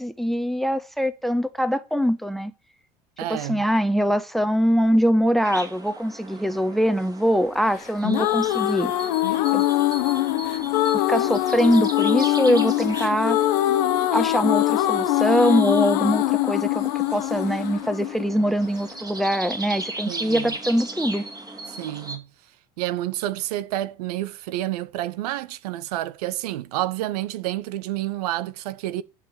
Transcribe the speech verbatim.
ir acertando cada ponto, né. Tipo É. assim, ah, em relação aonde eu morava, eu vou conseguir resolver, não vou? Ah, se eu não vou conseguir, eu vou ficar sofrendo por isso ou eu vou tentar achar uma outra solução ou alguma outra coisa que eu que possa, né, me fazer feliz morando em outro lugar, né, aí você tem que ir Sim. adaptando tudo. Sim. E é muito sobre você estar meio fria, meio pragmática nessa hora, porque assim, obviamente dentro de mim um lado que só queria